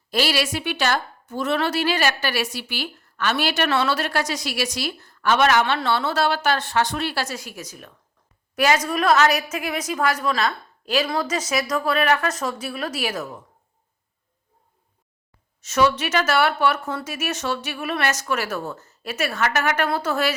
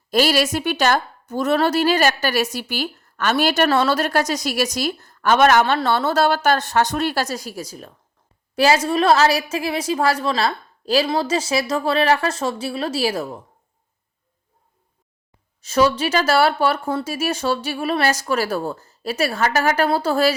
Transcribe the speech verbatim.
এই রেসিপিটা পুরনো দিনের একটা রেসিপি। আমি এটা ননদের কাছে শিখেছি, আবার আমার ননদ আবার তার শাশুড়ির কাছে শিখেছিল। পেঁয়াজগুলো আর এর থেকে বেশি ভাজবো না, এর মধ্যে সেদ্ধ করে রাখা সবজিগুলো দিয়ে দেবো। সবজিটা দেওয়ার পর খুন্তি দিয়ে সবজিগুলো ম্যাশ করে দেবো, এতে ঘাটা ঘাটা মতো হয়ে